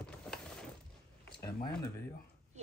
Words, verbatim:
Am I on the video?